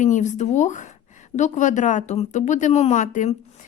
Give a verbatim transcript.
з двох до квадрату, то будемо мати